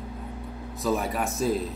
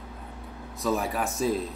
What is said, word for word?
So like I said,